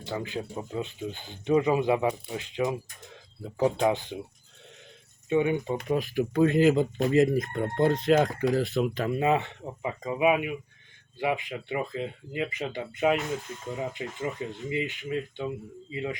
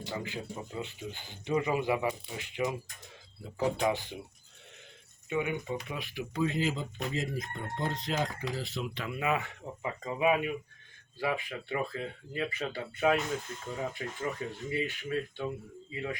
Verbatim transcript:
tam się po prostu z dużą zawartością potasu, którym po prostu później w odpowiednich proporcjach, które są tam na opakowaniu, zawsze trochę nie przedabrzajmy, tylko raczej trochę zmniejszmy tą ilość